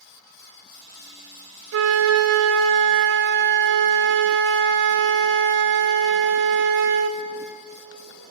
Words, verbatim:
(no speech)